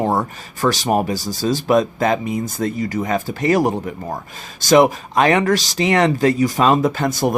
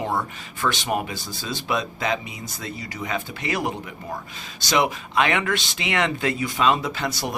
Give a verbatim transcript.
more for small businesses, but that means that you do have to pay a little bit more. So I understand that you found the pencil